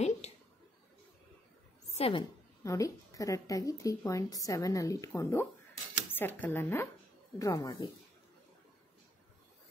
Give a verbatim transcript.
Point seven ನೋಡಿ ಕರೆಕ್ಟಾಗಿ three point seven ಅಲ್ಲಿ ಇಟ್ಕೊಂಡು ಸರ್ಕಲನ್ನು ಡ್ರಾ ಮಾಡಿ.